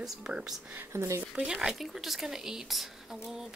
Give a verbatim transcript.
burps and then eat. But yeah, I think we're just gonna eat a little